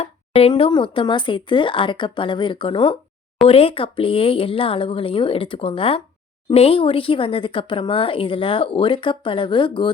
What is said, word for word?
ரெண்டும் மொத்தமாக சேர்த்து அரை கப் அளவு இருக்கணும். ஒரே கப்லேயே எல்லா அளவுகளையும் எடுத்துக்கோங்க. நெய் உருகி வந்ததுக்கு அப்புறமா இதில் ஒரு கப் அளவு கோதுமை